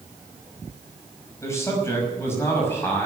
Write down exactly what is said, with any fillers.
Their subject was not of high